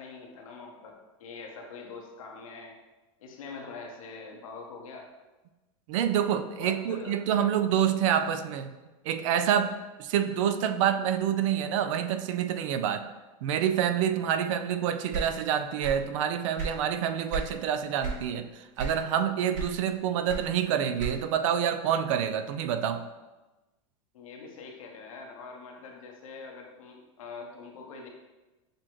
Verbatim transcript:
नहीं था ना वहाँ पर, ये ऐसा कोई दोस्त काम में है, इसलिए मैं थोड़ा ऐसे भावुक हो गया। नहीं देखो, एक तो और एक तो हम लोग दोस्त हैं आपस में। एक ऐसा सिर्फ दोस्त तक बात महदूद नहीं है ना, वहीं तक सीमित नहीं है बात। मेरी फैमिली तुम्हारी फैमिली को अच्छी तरह से जानती है, तुम्हारी फैमिली हमारी फैमिली को अच्छी तरह से जानती है। अगर हम एक दूसरे को मदद नहीं करेंगे तो बताओ यार कौन करेगा, तुम ही बताओ। ये भी सही कह रहे हो यार। और मतलब जैसे अगर तुम अ, तुमको कोई